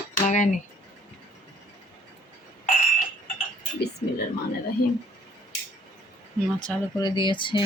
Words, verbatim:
লাগাইনি। বিসমিল্লাহির রহমানির রহিম। মাছ চালু করে দিয়েছে।